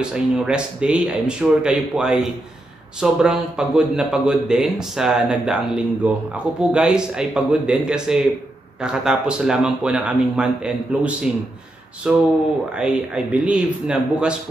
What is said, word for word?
sa inyong rest day. I'm sure kayo po ay sobrang pagod na pagod din sa nagdaang linggo. Ako po guys ay pagod din kasi kakatapos lamang po ng aming month-end closing. So I, I believe na bukas po